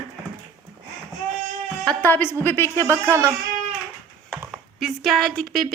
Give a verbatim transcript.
Hatta biz bu bebekle bakalım. Biz geldik bebek.